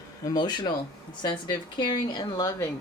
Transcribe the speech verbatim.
Emotional, sensitive, caring, and loving.